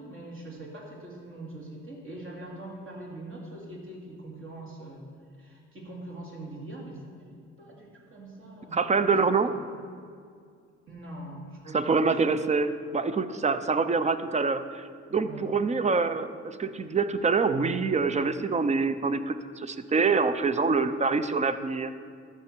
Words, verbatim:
Mais je ne savais pas que c'était aussi une société. Et j'avais entendu parler d'une autre société qui concurrence, euh, qui concurrence Nvidia, mais c'était pas du tout comme ça. Tu te rappelles de leur nom? Non. Ça pourrait m'intéresser. Bah, écoute, ça, ça reviendra tout à l'heure. Donc, pour revenir euh, à ce que tu disais tout à l'heure, oui, euh, j'investis dans des, dans des petites sociétés en faisant le, le pari sur l'avenir.